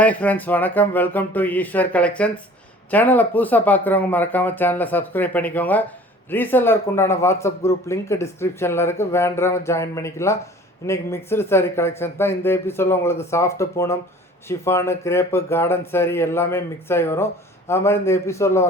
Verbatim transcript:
Hi friends, வணக்கம். Welcome to Ishwar Collections. சேனலை புதுசாக பார்க்குறவங்க மறக்காமல் சேனலை சப்ஸ்கிரைப் பண்ணிக்கோங்க. ரீசெல்லருக்கு உண்டான வாட்ஸ்அப் குரூப் லிங்க் டிஸ்கிரிப்ஷனில் இருக்குது, வேண்டுறவங்க ஜாயின் பண்ணிக்கலாம். இன்றைக்கி மிக்சடு சாரீ கலெக்ஷன்ஸ் தான். இந்த எபிசோடில் உங்களுக்கு soft Poonam, chiffon, crepe, garden sari எல்லாமே மிக்ஸ் ஆகி வரும். அது மாதிரி இந்த எபிசோடில்